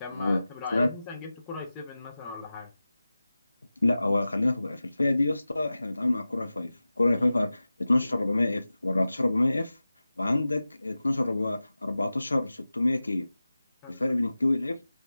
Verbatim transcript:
طب ما طب لو عيالك مثلا جبت كرة اي سبعة مثلا ولا حاجة. لا هو خلينا في في الفئه دي يا اسطى، احنا بنتعامل مع الكوره خمسة. الكوره خمسة اتناشر اربعمية اف و14 اربعمية اف، وعندك اتناشر اربعتاشر ستمية كي. الفرق بين الكي والاف